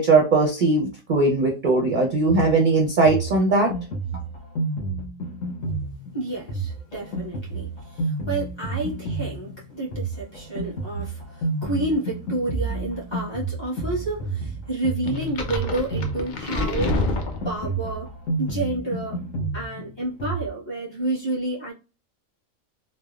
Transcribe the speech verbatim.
or perceived Queen Victoria? Do you have any insights on that? Yes, definitely. Well, I think the deception of Queen Victoria in the arts offers a revealing window into how power, gender, and empire were visually and